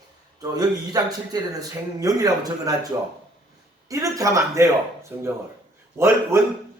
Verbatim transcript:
또 여기 이 장 칠 절에는 생명이라고 적어놨죠. 이렇게 하면 안 돼요. 성경을. 원, 원,